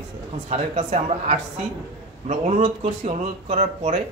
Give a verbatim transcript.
এখন স্যারের কাছে আমরা আসছি, আমরা অনুরোধ করছি, অনুরোধ করার পরে